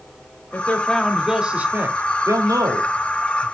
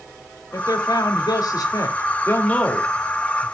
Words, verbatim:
If they're found, they'll suspect. They'll know.